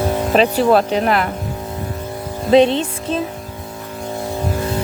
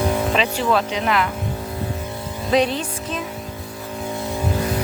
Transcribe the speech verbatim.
працювати на берізки.